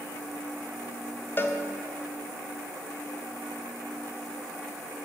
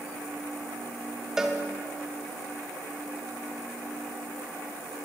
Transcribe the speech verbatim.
(no speech)